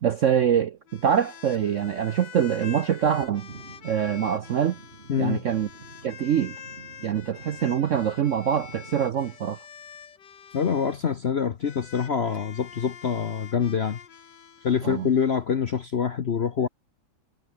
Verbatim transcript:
بس آه، انت عارف، آه، يعني انا شفت ال- الماتش بتاعهم آه، مع ارسنال. يعني امم كان كان تقيل. يعني انت تحس ان هم كانوا داخلين مع بعض تكسير عظام بصراحه. لا لا، هو ارسنال السنه دي ارتيتا الصراحه ظبطه ظبطه جامده يعني. خلي الفريق اه. كله يلعب كانه شخص واحد ويروحوا